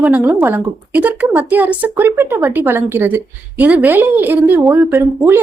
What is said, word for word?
நிறுவனங்களும் வழங்கும். இதற்கு மத்திய அரசு குறிப்பிட்ட வட்டி வழங்குகிறது. இது வேலையில் இருந்து ஓய்வு பெறும் ஊழியர்